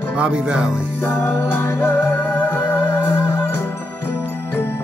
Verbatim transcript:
Bobby Valley.